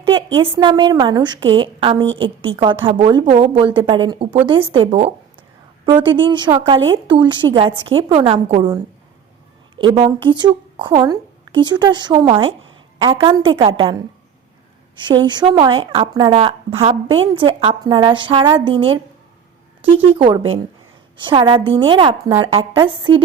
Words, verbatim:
একটা এস নামের মানুষকে আমি একটি কথা বলবো, বলতে পারেন উপদেশ দেব। প্রতিদিন সকালে তুলসী গাছকে প্রণাম করুন এবং কিছুক্ষণ কিছুটা সময় একান্তে কাটান। সেই সময় আপনারা ভাববেন যে আপনারা সারা দিনের কি কি করবেন। সারা দিনের আপনার একটা সিডি